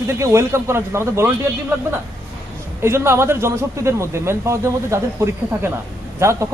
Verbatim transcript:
Welcome করার জন্য আমাদের ভলান্টিয়ার টিম লাগবে না? এই জন্য আমাদের জনশক্তিদের মধ্যে, ম্যান পাওয়ারদের মধ্যে যাদের পরীক্ষা থাকে না, যারা তখন